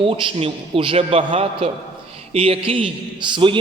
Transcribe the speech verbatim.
учнів уже багато, і який своїм